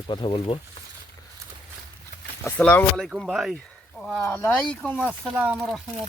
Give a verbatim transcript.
কথা বলবো। আসসালামু আলাইকুম ভাই। ওয়ালাইকুম আসসালাম রাহমাতুল্লাহ।